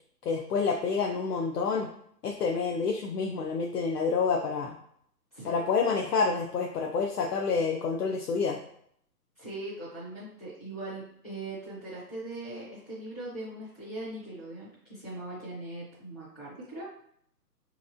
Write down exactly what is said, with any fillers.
que después la pegan un montón, es tremendo. Y ellos mismos la meten en la droga para, sí. para poder manejar después, para poder sacarle el control de su vida. Sí, totalmente. Igual, eh, ¿te enteraste de este libro de una estrella de Nickelodeon que se llamaba Janet McCarthy, creo?